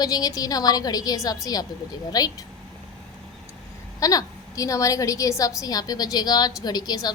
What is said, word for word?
बजेंगे तीन हमारे घड़ी के हिसाब से यहाँ पे बजेगा, राइट है ना। तीन हमारे घड़ी के हिसाब से यहाँ पे बजेगा, घड़ी के हिसाब